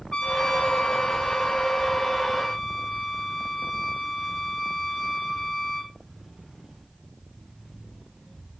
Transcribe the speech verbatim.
(no speech)